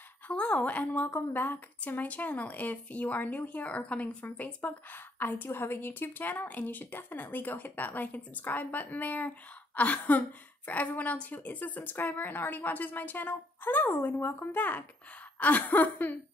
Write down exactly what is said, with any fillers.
Hello and welcome back to my channel. If you are new here or coming from Facebook, I do have a YouTube channel and you should definitely go hit that like and subscribe button there. Um, for everyone else who is a subscriber and already watches my channel, hello and welcome back. Um,